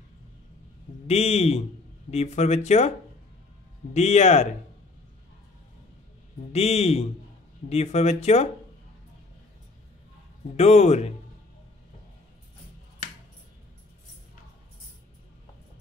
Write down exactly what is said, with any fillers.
D. D for बच्चों deer. D. D for बच्चों door.